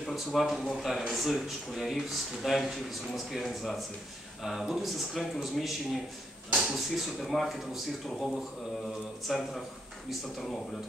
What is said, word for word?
Працювати волонтерами з школярів, студентів, з громадської організації. Будуть ці скриньки розміщені у всіх супермаркетах, у всіх торгових центрах міста Тернополя.